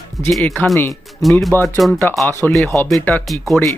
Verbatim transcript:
যে এখানে নির্বাচনটা আসলে হবেটা কি করে।